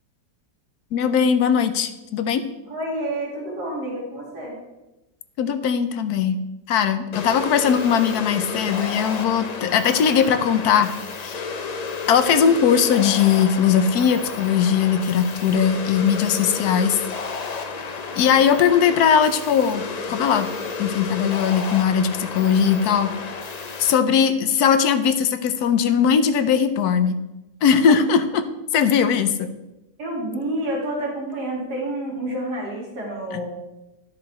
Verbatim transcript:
Meu bem, boa noite. Tudo bem? Oiê, tudo bom, amiga, com você? Tudo bem também. Cara, eu tava conversando com uma amiga mais cedo e eu vou. Até te liguei pra contar. Ela fez um curso de filosofia, psicologia, literatura e mídias sociais. E aí eu perguntei pra ela, tipo, como ela, enfim, trabalhou ali com a área de psicologia e tal, sobre se ela tinha visto essa questão de mãe de bebê reborn. Você viu isso? Eu vi, eu tô até acompanhando, tem um, um jornalista no,